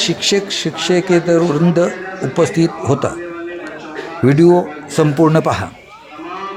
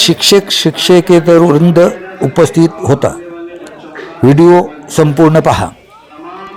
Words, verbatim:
शिक्षक शिक्षकेतर वृंद उपस्थित होता. व्हिडिओ संपूर्ण पहा.